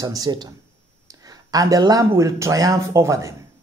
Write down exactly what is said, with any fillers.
and Satan, and the Lamb will triumph over them.